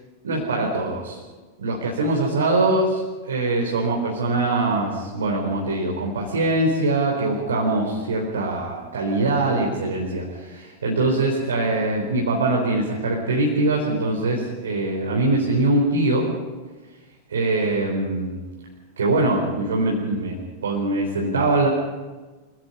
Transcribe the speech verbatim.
No es para todos. Los que hacemos asados eh, somos personas, bueno, como te digo, con paciencia, que buscamos cierta calidad y excelencia. Entonces, eh, mi papá no tiene esas características, entonces eh, a mí me enseñó un tío eh, que, bueno, yo me, me, me sentaba